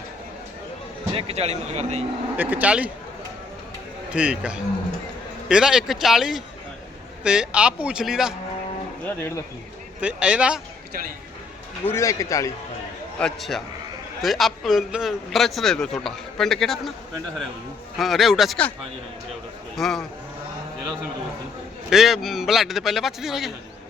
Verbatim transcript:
ਇੱਕ ਚਾਲੀ ਮੁੱਲ ਕਰਦੇ ਜੀ। ਇੱਕ ਚਾਲੀ ਠੀਕ ਹੈ। ਇਹਦਾ ਇੱਕ ਚਾਲੀ ਤੇ ਆ ਪੂਛਲੀ ਦਾ ਇਹਦਾ ਡੇਢ ਲੱਖ ਤੇ ਇਹਦਾ ਇੱਕ ਚਾਲੀ ਗੂਰੀ ਦਾ ਇੱਕ ਚਾਲੀ। ਅੱਛਾ ਤੇ ਆਪ ਐਡਰੈਸ ਦੇ ਦਿਓ ਤੁਹਾਡਾ। ਪਿੰਡ ਕਿਹੜਾ ਆਪਣਾ? ਪਿੰਡ ਹਰਿਆਣਾ ਜੀ। ਹਾਂ ਰਿਆਊ ਟਸਕਾ। ਹਾਂਜੀ ਹਾਂਜੀ ਰਿਆਊ ਟਸਕਾ। ਹਾਂ ਜਿਹੜਾ ਸੰਗਰੂਰ ਸੀ। ਇਹ ਬਲੱਡ ਦੇ ਪਹਿਲੇ ਬੱਚਦੀ ਰਹਿ ਗਏ।